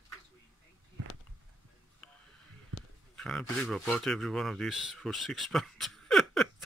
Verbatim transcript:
Can't believe I bought every one of these for six pounds.